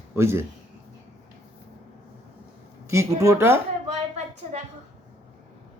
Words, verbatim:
ওই যে কি কুটু ওটা ভয় পাচ্ছে দেখো